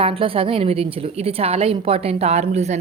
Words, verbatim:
దాంట్లో సగం ఎనిమిది ఇంచులు. ఇది చాలా ఇంపార్టెంట్ ఆర్మ్ లూజ్